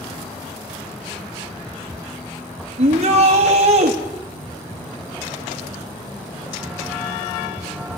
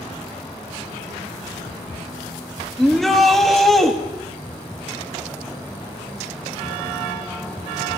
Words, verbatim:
No!